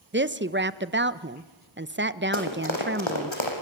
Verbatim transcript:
This he wrapped about him, and sat down again trembling.